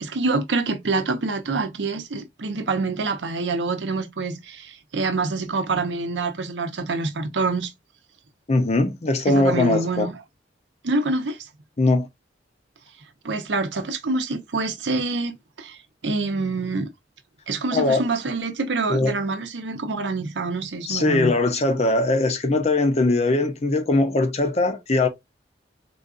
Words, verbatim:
Es que yo creo que plato, plato aquí es, es principalmente la paella. Luego tenemos pues, eh, más así como para merendar, pues la horchata y los fartons, Ujú, que Esto no está lo también muy conozco. bueno. ¿No lo conoces? No. Pues la horchata es como si fuese, em, es como si fuese un vaso de leche, pero de normal lo sirven como granizado, no sé, es muy Sí, la raro. horchata. Eh, Es que no te había entendido. Había entendido como horchata y algo